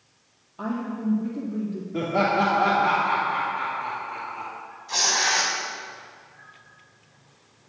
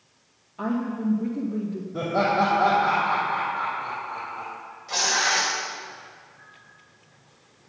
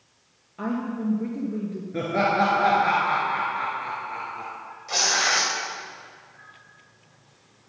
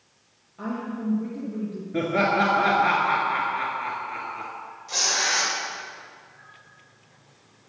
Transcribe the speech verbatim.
I have completely agreed to.